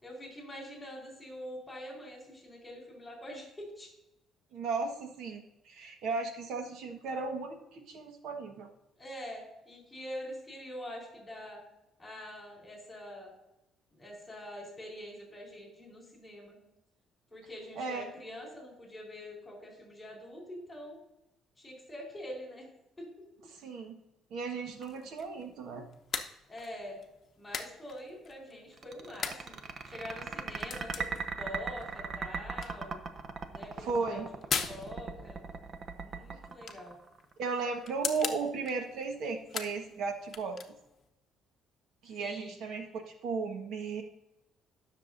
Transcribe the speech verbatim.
Eu fico imaginando assim, o pai e a mãe assistindo aquele filme lá com a gente. Nossa, sim. Eu acho que só assistiram porque era o único que tinha disponível. É, e que eles queriam, acho que, dar a, essa, essa experiência pra gente de ir no cinema. Porque a gente era É, criança, não podia ver qualquer filme de adulto, então tinha que ser aquele, né? sim. E a gente nunca tinha ido, né? É, mas foi, pra gente, foi o máximo. Chegar no cinema, ter pipoca e tal, né? Aquele Foi. monte de pipoca. Muito legal. Eu lembro o primeiro três D, que foi esse Gato de Botas. Que a gente Sim. também ficou tipo, meu.